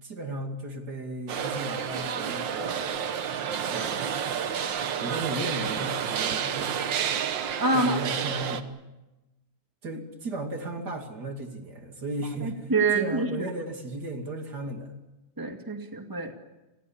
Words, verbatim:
基本上就是被无论啊，就基本上被他们霸屏了这几年，所以基本上国内的喜剧电影都是他们的。对，确实会。